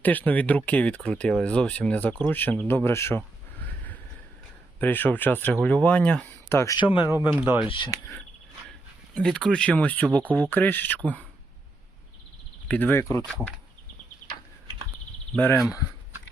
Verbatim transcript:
Фактично від руки відкрутилось, зовсім не закручено. Добре, що прийшов час регулювання. Так, що ми робимо далі? Відкручуємо цю бокову кришечку під викрутку. Беремо